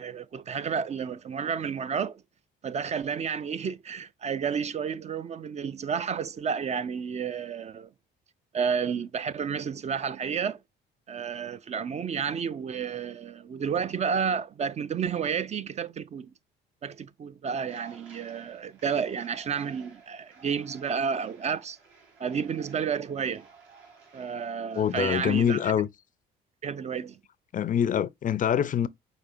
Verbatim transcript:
كنت هغرق في مره من المرات، فده خلاني يعني ايه جالي شويه تروما من السباحه. بس لا يعني آه آه بحب امارس السباحه الحقيقه آه في العموم يعني. ودلوقتي بقى بقت من ضمن هواياتي كتابه الكود، بكتب كود بقى يعني آه ده يعني عشان اعمل جيمز بقى او ابس، دي بالنسبه لي بقت هوايه. وده فيعني جميل ده قوي. فيها دلوقتي. جميل قوي. انت عارف ان